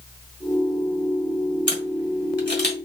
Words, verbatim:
(no speech)